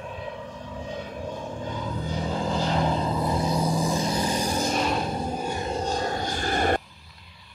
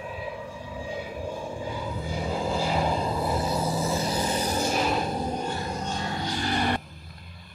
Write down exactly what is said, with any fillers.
(no speech)